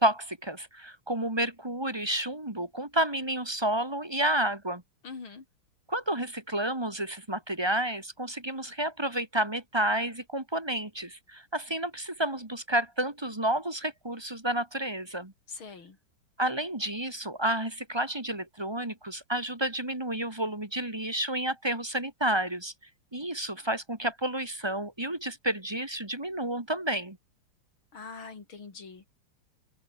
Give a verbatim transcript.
tóxicas, como mercúrio e chumbo, contaminem o solo e a água. Uhum. Quando reciclamos esses materiais, conseguimos reaproveitar metais e componentes. Assim, não precisamos buscar tantos novos recursos da natureza. Sei. Além disso, a reciclagem de eletrônicos ajuda a diminuir o volume de lixo em aterros sanitários. E isso faz com que a poluição e o desperdício diminuam também. Ah, entendi.